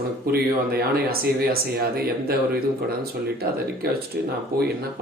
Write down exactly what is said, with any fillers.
உனக்கு புரியும், அந்த யானை அசையவே அசையாது, எந்த ஒரு இதுவும் கூடாதுன்னு சொல்லிட்டு அதை நிற்க வச்சுட்டு நான் போய் என்ன